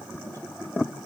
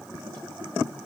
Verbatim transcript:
(no speech)